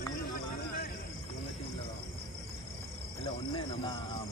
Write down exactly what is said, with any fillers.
இல்லை ஒன்று நம்ம